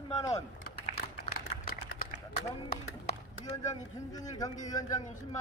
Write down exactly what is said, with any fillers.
삼만 원. 경기위원장님, 김준일 경기위원장님 십만 원.